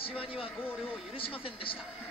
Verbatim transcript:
柏にはゴールを許しませんでした。